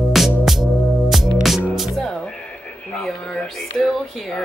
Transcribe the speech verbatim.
So we are still here